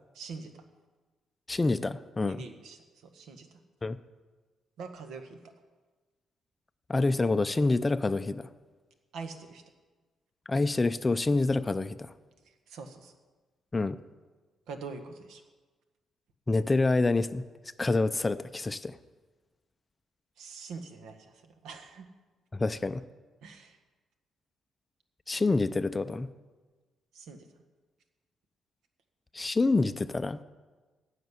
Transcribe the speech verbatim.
信じた。信じた。うん。ビリーブした。そう、信じた。うん。だから風邪をひいた。ある人のことを信じたら風邪をひいた。愛してる人。愛してる人を信じたら風邪をひいた。そうそうそう。うん。これはどういうことでしょう。寝てる間に風邪を移された、キスして。信じてないじゃん、それは。確かに。信じてるってことね。信じた。信じてたら